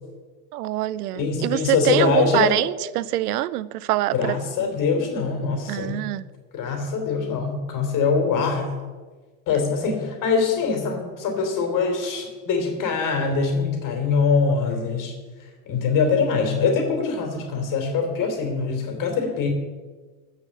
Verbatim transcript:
Olha, e Pensa em você tem algum sociedade, parente canceriano para falar para graças a Deus não, nossa, Ah, graças a Deus não. Câncer é o ar. Péssimo, assim. Mas sim, são, são pessoas dedicadas, muito carinhosas, entendeu? Até demais. Eu tenho um pouco de ranço de câncer, acho que é o pior signo, mas câncer de peixe.